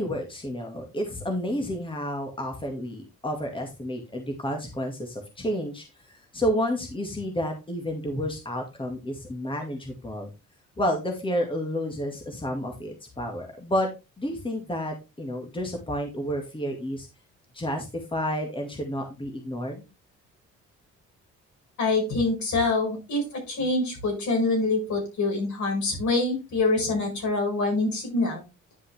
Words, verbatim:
works, you know, it's amazing how often we overestimate the consequences of change. So once you see that even the worst outcome is manageable, well, the fear loses some of its power. But do you think that, you know, there's a point where fear is justified and should not be ignored? I think so. If a change would genuinely put you in harm's way, fear is a natural warning signal.